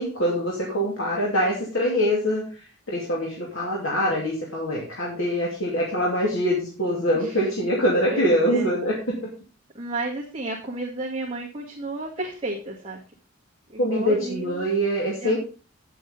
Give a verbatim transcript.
E quando você compara, dá essa estranheza, principalmente no paladar ali, você fala: "Ué, cadê aquele aquela magia de explosão que eu tinha quando era criança, né?" Mas assim, a comida da minha mãe continua perfeita, sabe? Comida de Igualzinho mãe é é sem